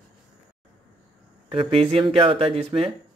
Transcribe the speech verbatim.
trapezium क्या होता है जिसमें